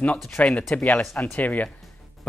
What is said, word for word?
not to train the tibialis anterior